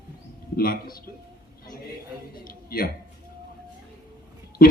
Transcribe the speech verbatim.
Largest? Yeah.